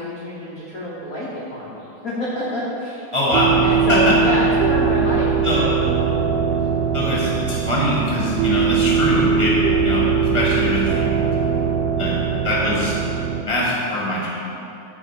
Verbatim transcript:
I turned into turtle blanket mommy. Oh, And wow. so, yeah, it's part of my life. So so it's it's funny because, you know, that's true. It you know, especially with uh, that was massive part of my childhood.